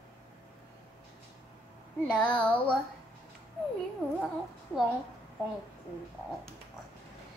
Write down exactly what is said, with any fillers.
No.